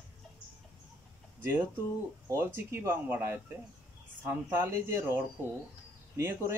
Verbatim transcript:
जेहेतु ऑलचिकी बांग बड़ायते सांताली जे रोड को निये करे